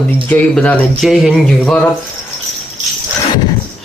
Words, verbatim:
જય બધાને જય હિન્દ જય ભારત।